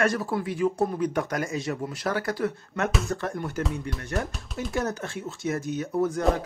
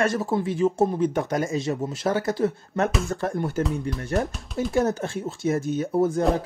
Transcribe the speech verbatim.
أعجبكم الفيديو قوموا بالضغط على إعجاب ومشاركته مع الأصدقاء المهتمين بالمجال. وإن كانت أخي أختي هذه هي أول زيارة